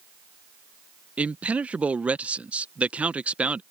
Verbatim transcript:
Impenetrable reticence, the Count expounded.